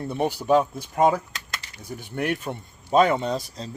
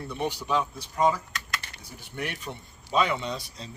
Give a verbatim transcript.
The most about this product is it is made from biomass, and